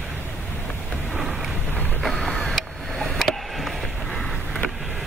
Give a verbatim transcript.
(no speech)